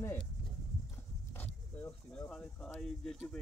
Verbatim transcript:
Ne? Yok yine yok. Ay, ay,